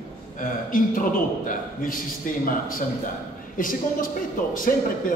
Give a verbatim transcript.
eh, introdotta nel sistema sanitario. E il secondo aspetto, sempre per